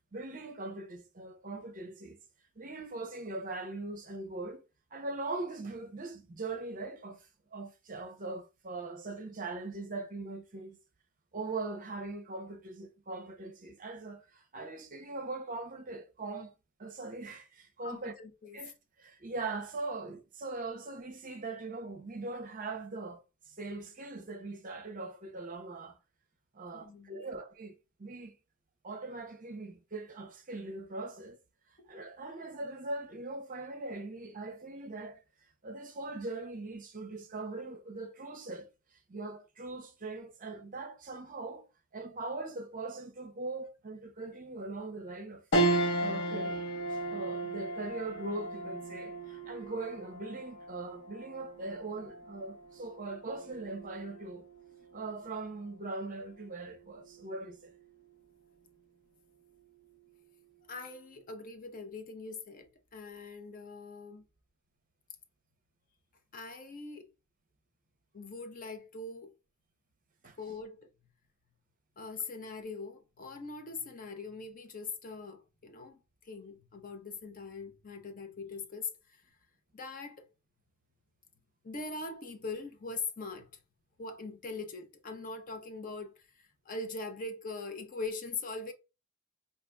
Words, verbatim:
building competence, uh, competencies, reinforcing your values and goal. And along this beau- this journey, right, of of ch- of, the, of uh, certain challenges that we might face over having competence, competencies. As a, are you speaking about competent? Com, uh, sorry, competencies. Competencies. Yeah. So so also we see that you know we don't have the same skills that we started off with along our uh, Yes. career. We we automatically we get upskilled in the process, and, and as a result, you know, finally I, I feel that uh, this whole journey leads to discovering the true self, your true strengths, and that somehow empowers the person to go and to continue along the line of uh, career, uh, their career growth, you can say, and going uh, building uh, building up their own uh, so-called personal empire to uh, from ground level to where it was. What do you say? I agree with everything you said, and um I would like to quote a scenario, or not a scenario, maybe just a you know thing about this entire matter that we discussed. That there are people who are smart, who are intelligent. I'm not talking about algebraic uh, equation solving.